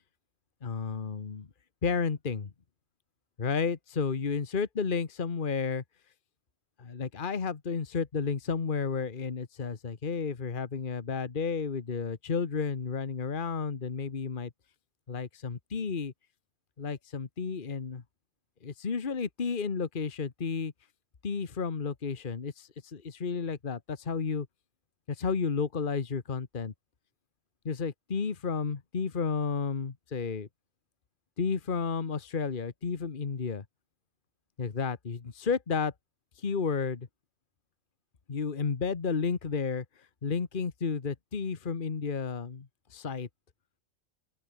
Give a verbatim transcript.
um, parenting, right? So you insert the link somewhere. uh, Like I have to insert the link somewhere wherein it says like, hey, if you're having a bad day with the children running around, then maybe you might like some tea, like some tea in. It's usually tea in location, tea, tea from location. It's it's it's really like that. That's how you that's how you localize your content. Just like tea from tea from say tea from Australia, tea from India, like that. You insert that keyword, you embed the link there, linking to the tea from India site,